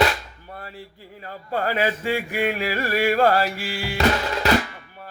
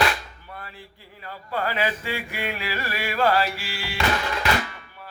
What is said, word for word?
மாணிக்கின பணத்துக்கு நெல் வாங்கி